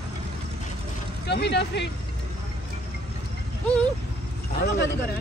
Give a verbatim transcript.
Kami na friend. Oo. Ano ka di